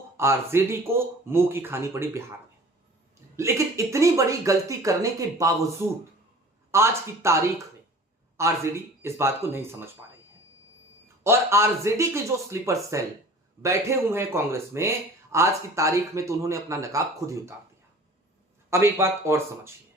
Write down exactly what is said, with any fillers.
RJD को मुंह की खानी पड़ी बिहार में। लेकिन इतनी बड़ी गलती करने के बावजूद आज की तारीख में आरजेडी इस बात को नहीं समझ पा रही है और आरजेडी के जो स्लीपर सेल बैठे हुए हैं कांग्रेस में, आज की तारीख में तो उन्होंने अपना नकाब खुद ही उतार दिया। अब एक बात और समझिए,